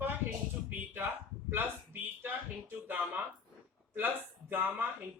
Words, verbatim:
alpha into beta plus beta into gamma plus gamma into